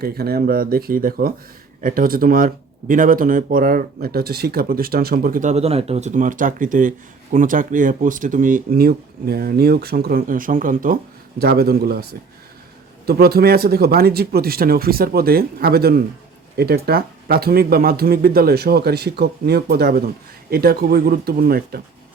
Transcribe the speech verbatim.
এখানে আমরা দেখি, দেখো একটা হচ্ছে তোমার বিনা বেতনে পড়ার, একটা হচ্ছে শিক্ষা প্রতিষ্ঠান সম্পর্কিত আবেদন, একটা হচ্ছে তোমার চাকরিতে কোনো চাকরি পোস্টে তুমি নিয়োগ নিয়োগ সংক্রান্ত যে আবেদনগুলো আছে। তো প্রথমে আছে দেখো বাণিজ্যিক প্রতিষ্ঠানে অফিসার পদে আবেদন, এটা একটা প্রাথমিক বা মাধ্যমিক বিদ্যালয়ে সহকারী শিক্ষক নিয়োগ পদে আবেদন, এটা খুবই গুরুত্বপূর্ণ একটা।